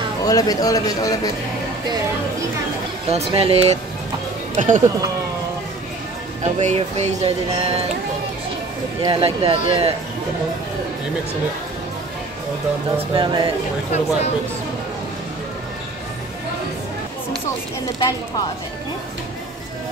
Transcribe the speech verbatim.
All of it, all of it, all of it. Good. Don't smell it. Away your face, Ferdinand. Yeah, like that, yeah. Come on. Are you mixing it? Well done, Don't well smell done. it. Wait for the white bits. Some sauce in the belly part of it, okay?